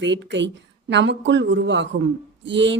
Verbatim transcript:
வேட்கை நமக்குள் உருவாகும். ஏன்